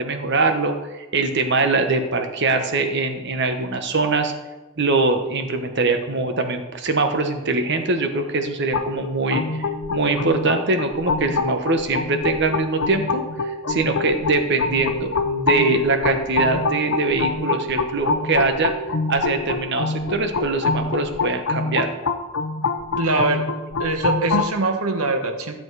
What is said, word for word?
mejorarlo. El tema de, la, de parquearse en, en algunas zonas lo implementaría como también semáforos inteligentes. Yo creo que eso sería como muy, muy importante, no como que el semáforo siempre tenga el mismo tiempo, sino que dependiendo de la cantidad de, de vehículos y el flujo que haya hacia determinados sectores, pues los semáforos puedan cambiar. La, eso, esos semáforos, la verdad, siempre